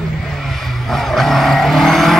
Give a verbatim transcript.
(no speech)